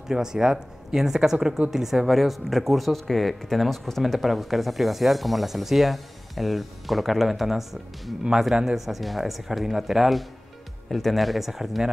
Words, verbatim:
privacidad. Y en este caso creo que utilicé varios recursos que, que tenemos justamente para buscar esa privacidad, como la celosía, el colocar las ventanas más grandes hacia ese jardín lateral, el tener esa jardinera